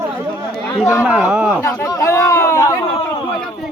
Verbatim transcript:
Đi lên nào.